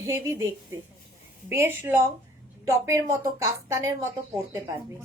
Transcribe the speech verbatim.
Heavy দেখতে, বেশ long, টপের মতো কাস্তানের মতো পরতে পারবে।